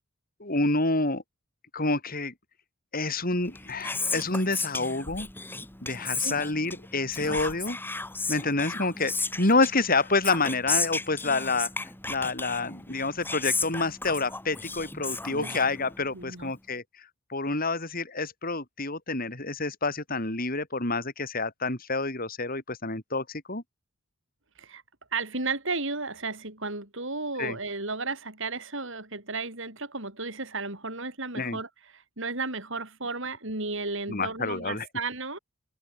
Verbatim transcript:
uno como que es un A es un secret stew. desahogo It leaked in the dejar cement salir ese throughout the odio, ¿me house and entendés? Como down the que no street. es que sea, pues, la Dripping manera de o, pues, la la streams and la la, again digamos, el they proyecto más spoke of what terapéutico y came from productivo que them. haya, pero, pues, como que, por un lado, es decir, es productivo tener e ese espacio tan libre, por más de que sea tan feo y grosero y, pues, también tóxico. Al final te ayuda, o sea, si cuando tú, Sí, eh, logras sacar eso que traes dentro, como tú dices, a lo mejor no es la sí, mejor no es la mejor forma, ni el más entorno más saludable. sano,